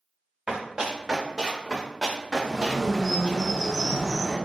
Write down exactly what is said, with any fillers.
(no speech)